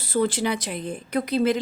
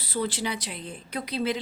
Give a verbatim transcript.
सोचना चाहिए, क्योंकि मेरे